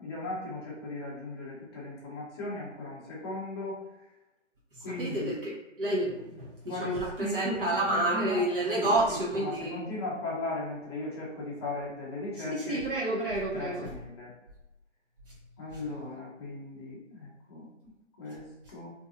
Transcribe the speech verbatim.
Vediamo un attimo, cerco di raggiungere tutte le informazioni, ancora un secondo. Quindi, sapete perché lei, diciamo, rappresenta la madre, il negozio, quindi... Se continua a parlare mentre io cerco di fare delle ricerche... Sì, sì, prego, prego, prego. Allora, quindi, ecco, questo...